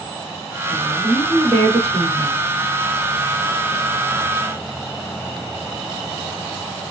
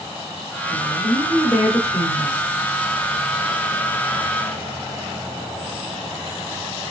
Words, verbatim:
and easy there between them.